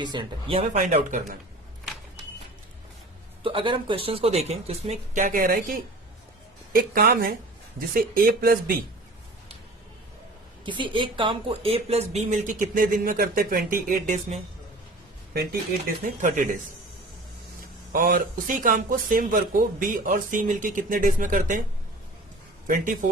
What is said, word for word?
है, ये हमें फाइंड आउट करना है। तो अगर हम क्वेश्चंस को देखें तो इसमें क्या कह रहा है कि एक काम है जिसे ए प्लस बी, किसी एक काम को ए प्लस बी मिलकर कितने दिन में करते हैं, अट्ठाईस डेज में, अट्ठाईस डेज में तीस डेज। और उसी काम को सेम वर्क को बी और सी मिलकर कितने डेज में करते हैं, चौबीस